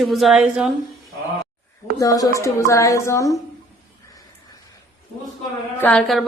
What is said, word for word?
পূজার আয়োজন ষষ্ঠী পূজার আয়োজন কার কার